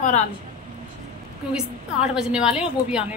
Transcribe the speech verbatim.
और आलू, क्योंकि आठ बजने वाले हैं और वो भी आने